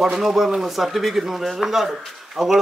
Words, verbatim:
പഠനോപകരണങ്ങൾ certificate ration card അതുപോലെ